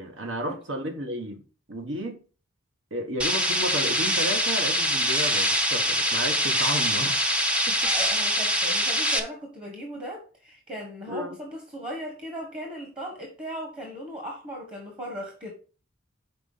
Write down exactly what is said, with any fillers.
انا رحت صليت العيد وجيت، يا دوبك هما طلقتين ثلاثه لقيت البندقيه اتكسرت، معرفتش اتعمر. انا كانت المسدس اللي انا كنت بجيبه ده كان هو مسدس صغير كده، وكان الطلق بتاعه كان لونه احمر وكان مفرخ كده.